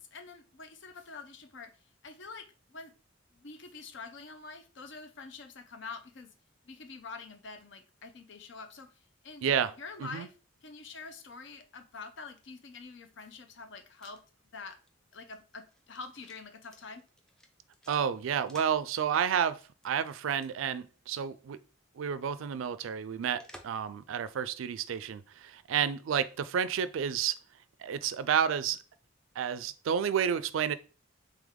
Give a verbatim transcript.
And then what you said about the validation part, I feel like when we could be struggling in life, those are the friendships that come out because we could be rotting in bed and like I think they show up. So in yeah. your life, mm-hmm. can you share a story about that? Like, do you think any of your friendships have like helped that, like a, a helped you during like a tough time? Oh yeah, well, so I have I have a friend, and so we we were both in the military. We met um, at our first duty station, and like the friendship is, it's about as as the only way to explain it